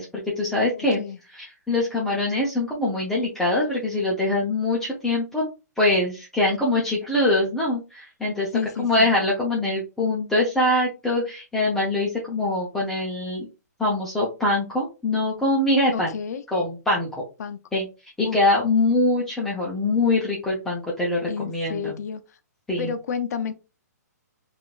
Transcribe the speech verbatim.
porque tú sabes que Sí. los camarones son como muy delicados porque si los dejas mucho tiempo, pues quedan como chicludos, ¿no? Entonces Sí, toca sí, como sí. dejarlo como en el punto exacto y además lo hice como con el famoso panko, no con miga de Ok. pan, con panko, Panko. ¿ok? Y Uf, queda mucho mejor, muy rico el panko, te lo ¿en recomiendo. serio? Sí. Pero cuéntame,